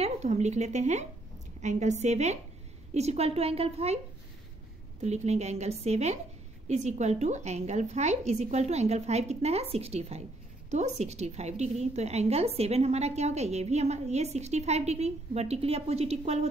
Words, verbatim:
तो हम लिख लेते हैं angle seven is equal to angle five, तो लिख लेंगे angle seven is equal to angle five is equal to angle five कितना है सिक्सटी फाइव, तो सिक्सटी फाइव डिग्री। तो एंगल सेवन हमारा क्या हो गया, ये भी हमारा ये sixty five degree vertically opposite equal होता है।